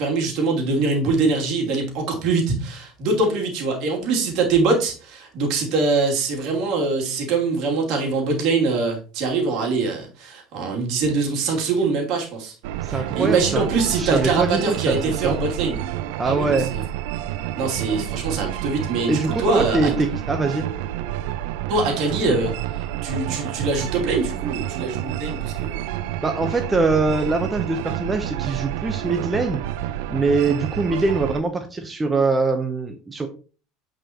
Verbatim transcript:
permis justement de devenir une boule d'énergie et d'aller encore plus vite. D'autant plus vite, tu vois. Et en plus, c'est à tes bots. Donc, c'est vraiment, euh, c'est comme vraiment, t'arrives en bot lane, euh, t'y arrives en, allez, euh, en une dizaine de secondes, cinq secondes, même pas, je pense. Imagine en plus si t'as le carapateur qui a été fait en bot lane. Ah ouais. Non, c'est franchement, ça va plutôt vite. Mais et du coup, toi, toi euh, ah, vas-y. Toi, Akali, euh, tu, tu, tu la joues top lane, du coup, tu la joues mid lane parce que... Bah, en fait, euh, l'avantage de ce personnage, c'est qu'il joue plus mid lane. Mais du coup, mid lane, on va vraiment partir sur. Euh, sur